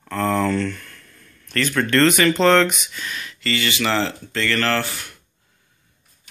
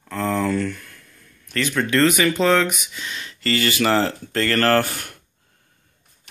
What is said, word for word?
Um, he's producing plugs. He's just not big enough.